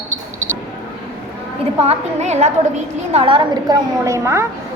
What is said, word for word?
இது பார்த்திங்கன்னா எல்லாத்தோட வீட்லேயும் இந்த அலாரம் இருக்கிற மூலயமா